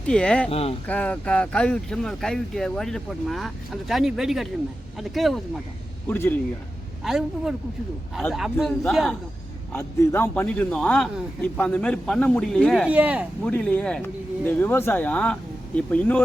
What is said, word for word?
கழுவி சும்மா கழுவிட்டு வடியில் போட்டோம்னா அந்த தண்ணி வெடி கட்டுமே அந்த கீழே ஊற்ற மாட்டோம், குடிச்சிருவீங்க. அது உப்பு போட்டு குடிச்சிடுவோம். அது அவ்வளோ ருசியாக இருக்கும். அதுதான் பண்ணிட்டு இருந்தோம். இப்போ அந்த மாதிரி பண்ண முடியலையே முடியலையே இந்த விவசாயம். இப்போ இன்னொரு